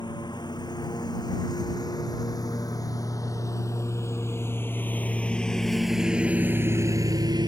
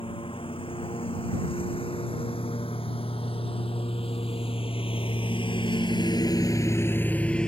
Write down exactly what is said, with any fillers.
(no speech)